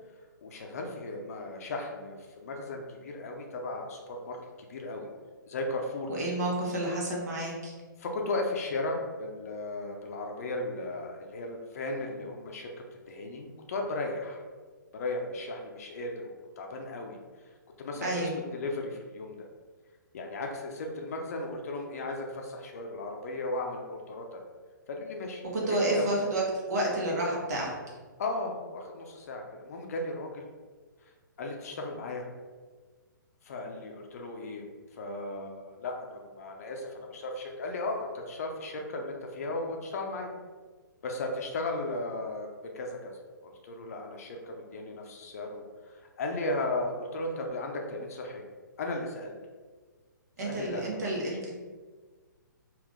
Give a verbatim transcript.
وشغال في م شحن في مخزن كبير أوي تبع سوبر ماركت كبير أوي، زي كارفور وإيه كده. الموقف اللي حصل معاك؟ فكنت واقف في الشارع بال بالعربية ال اللي هي الvan اللي هم الشركة بتدّيهاني، كنت واقف باريّح، باريّح من الشحن مش قادر وتعبان أوي، كنت مثلًا أيوه. باسوق delivery في اليوم ده، يعني عكس سِبت المخزن وقُلت لهم إيه عايز أتفسّح شوية بالعربية وأعمل أوردرات أنا، فقالوا لي: "ماشي." وكنت جالي واقف واخد وقت وقت للراحة بتاعك. آه، واخد نُص ساعة كده، المهم جالي راجل قال لي: "تشتغل معايا؟" فقال لي قُلت له: "إيه؟" فلأ أنا ما أنا آسف أنا باشتغل في شركة قال لي: "آه، أنت هتشتغل في الشركة اللي أنت فيها وهتشتغل معايا، بس هتشتغل بكذا، كذا." قُلت له: "لأ، أنا الشركة مدّياني نفس السعر." و قال لي ه قُلت له: "أنت ب عندك تأمين صحّي؟" أنا اللي سألته، أنت فقال لي: ال "لأ، أنت ما ال أنت فيش."